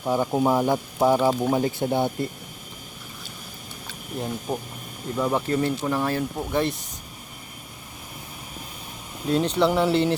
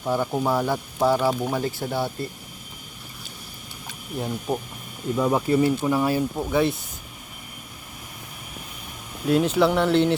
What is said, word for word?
para kumalat, para bumalik sa dati. Yan po, ibabacuumin ko na ngayon po guys. Linis lang ng linis